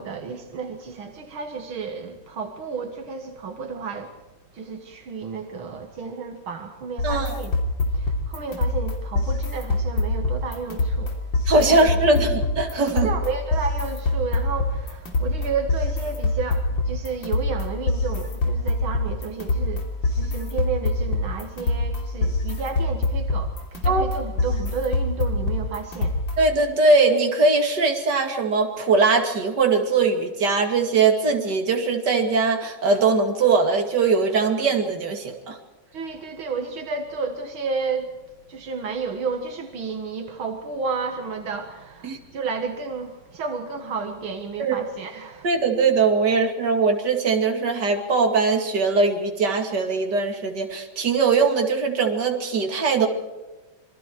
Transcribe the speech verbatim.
的那个器材。最开始是跑步，最开始跑步的话，就是去那个健身房，后面发现，嗯、后面发现跑步真的好像没有多大用处。好像是的。对啊，没有多大用处。然后我就觉得做一些比较就是有氧的运动，就是在家里面做一些就是随随便便的，就拿一些就是瑜伽垫就可以搞。就可以做很多很多的运动，你没有发现？对对对，你可以试一下什么普拉提或者做瑜伽，这些自己就是在家呃都能做的，就有一张垫子就行了。对对对，我就觉得做这些就是蛮有用，就是比你跑步啊什么的就来的更效果更好一点，有没有发现？对的对的，我也是，我之前就是还报班学了瑜伽，学了一段时间，挺有用的，就是整个体态都